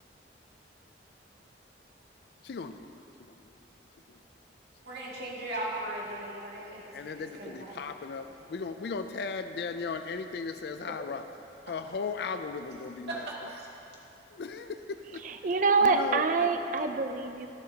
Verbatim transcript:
Sige on. We're gonna change your algorithm. And then they're gonna be popping up. We're gonna we gonna tag Danielle on anything that says High Rock. Her whole algorithm is gonna be messed up. You know what? I I believe you.